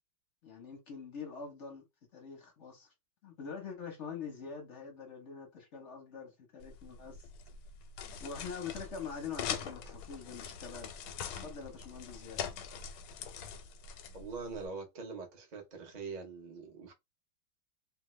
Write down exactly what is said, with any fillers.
يعني يمكن دي الأفضل في تاريخ مصر. ودلوقتي الباشمهندس زياد هيقدر يقول لنا التشكيلة الأفضل في تاريخ مصر. واحنا قبل كده كنا قاعدين وعندنا متفقين بين الشباب. اتفضل يا باشمهندس زياد. والله أنا لو أتكلم عن التشكيلة التاريخية